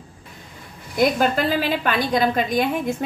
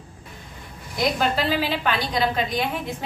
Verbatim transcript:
एक बर्तन में मैंने पानी गर्म कर लिया है जिसमें